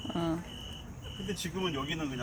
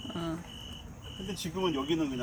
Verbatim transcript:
어. 근데 지금은 여기는 그냥